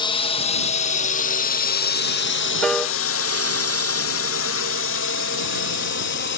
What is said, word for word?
(no speech)